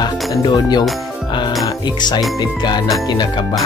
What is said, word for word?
Nandun yung uh, excited ka na kinakabahan.